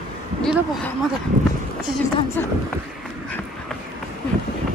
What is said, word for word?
니도 봐, 엄마들 지질 단서.